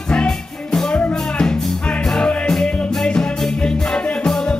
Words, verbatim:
take you for a ride. I know a little place that we can get there for the